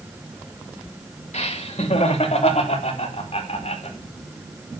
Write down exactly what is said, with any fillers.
(no speech)